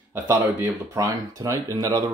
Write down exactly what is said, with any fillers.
I thought I would be able to prime tonight in that other